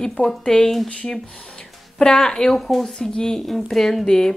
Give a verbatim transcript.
e potente para eu conseguir empreender,